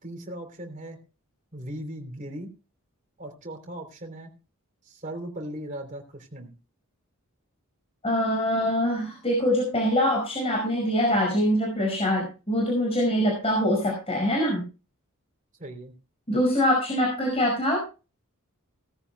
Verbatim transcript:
तीसरा ऑप्शन है we we गिरी और चौथा ऑप्शन है सर्वपल्ली राधाकृष्णन। देखो जो पहला ऑप्शन आपने दिया राजेंद्र प्रसाद, वो तो मुझे नहीं लगता हो सकता है, है ना? सही है। दूसरा ऑप्शन आपका क्या था?